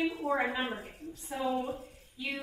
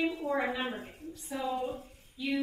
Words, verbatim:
or a number game. So you